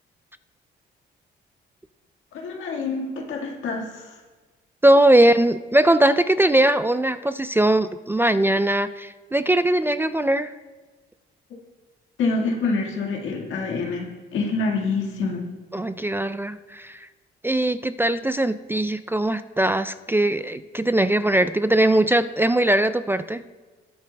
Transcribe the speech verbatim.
Hola Nadine, ¿qué tal estás? Todo bien. Me contaste que tenías una exposición mañana. ¿De qué era que tenía que poner? Tengo que exponer sobre el A D N. Es larguísimo. Ay, qué garra. ¿Y qué tal te sentís? ¿Cómo estás? ¿Qué, qué tenés que poner? Tipo, tenés mucha, es muy larga tu parte.